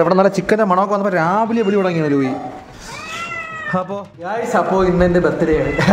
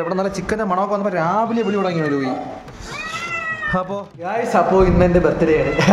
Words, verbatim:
ഇവിടെ നല്ല ചിക്കൻ്റെ മണമൊക്കെ വന്നപ്പോൾ രാവിലെ വിളി തുടങ്ങിയ പോയി. അപ്പോൾ ഗായ്സ്, അപ്പോൾ ഇന്ന് എൻ്റെ ബർത്ത്ഡേ ആണ്.